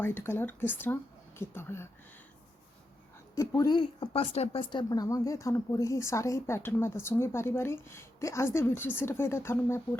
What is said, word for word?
White colour ਕਿਸ ਤਰ੍ਹਾਂ ਕੀਤਾ ਹੋਇਆ। ਇਹ ਪੂਰੀ ਆਪਾਂ ਸਟੈਪ ਬਾय ਸਟੈਪ ਬਣਾਵਾਂਗੇ, ਤੁਹਾਨੂੰ ਪੂਰੇ ਹੀ ਸਾਰੇ ਹੀ ਪੈਟਰਨ ਮੈਂ ਦੱਸੂਗੀ ਵਾਰੀ ਵਾਰੀ। ਤੇ ਅੱਜ ਦੇ ਵੀਡੀਓ ਸਿਰਫ ਇਹਦਾ ਤੁਹਾਨੂੰ ਮੈਂ ਪੂਰਾ